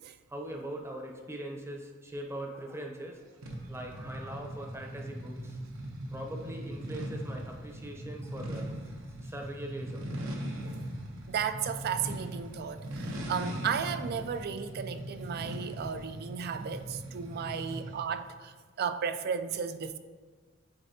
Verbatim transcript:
How about our experiences shape our preferences? Like my love for fantasy books probably influences my appreciation for uh, surrealism. That's a fascinating thought. Um, I have never really connected my uh, reading habits to my art uh, preferences before.